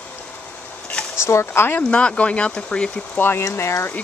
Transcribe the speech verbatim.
Stork, I am not going out there for you if you fly in there. You